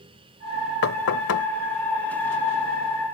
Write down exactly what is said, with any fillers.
(no speech)